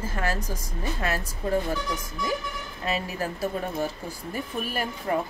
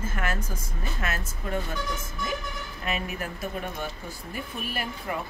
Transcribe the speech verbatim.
Hands వస్తుంది, hands కూడా work వస్తుంది అండ్ ఇదంతా కూడా వర్క్ వస్తుంది. Full length frock